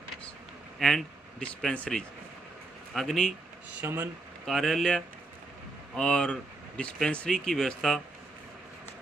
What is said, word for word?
and dispensaries, अग्निशमन कार्यालय और डिस्पेंसरी की व्यवस्था